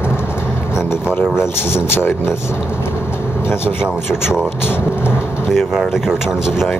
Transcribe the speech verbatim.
and whatever else is inside in it. That's what's wrong with your throat. Leah Vardic, Returns of Lion.